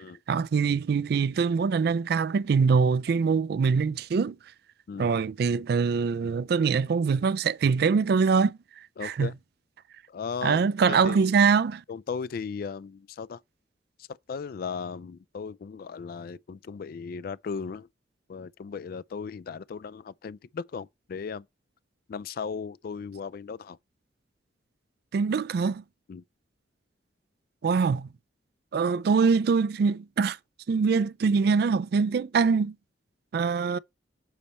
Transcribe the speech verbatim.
Ừm. Đó, thì thì thì tôi muốn là nâng cao cái trình độ chuyên môn của mình lên trước, Ừm. rồi từ từ tôi nghĩ là công việc nó sẽ tìm tới với tôi thôi. OK. Ờ, Ờ, còn ông thì thì sao? còn tôi thì, ờm, sao ta? Sắp tới là tôi cũng, gọi là, cũng chuẩn bị ra trường đó, và chuẩn bị là tôi hiện tại là tôi đang học thêm tiếng Đức không để, a, năm sau tôi qua bên đó tôi học. Tiếng Đức hả? Ừm. Wow. Ờ, tôi tôi thì sinh viên tôi chỉ nghe nói học thêm tiếng Anh. Ờ,